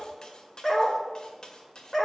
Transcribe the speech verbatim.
(no speech)